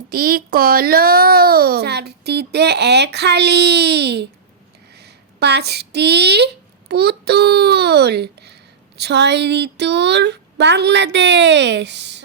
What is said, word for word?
টি কলম, চারটিতে এক হালি, পাঁচটি পুতুল, ছয় ঋতুর বাংলাদেশ।